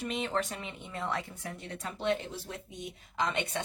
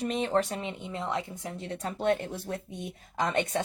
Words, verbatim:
me or send me an email, I can send you the template. It was with the um, accessory